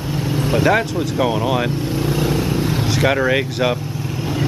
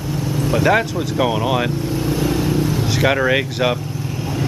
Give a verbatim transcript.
But that's what's going on. She's got her eggs up.